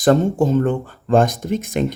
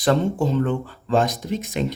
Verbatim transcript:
समूह को हम लोग वास्तविक संख्या